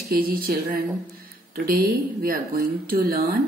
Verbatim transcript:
K G children. Today we are going to learn